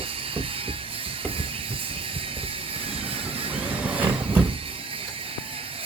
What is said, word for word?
(no speech)